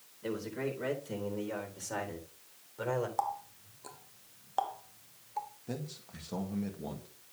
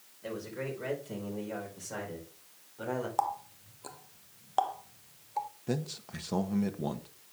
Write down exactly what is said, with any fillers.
There was a great red thing in the yard beside it, but I left. Thence I saw him at once.